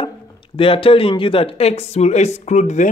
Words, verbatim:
they are telling you that X will exclude the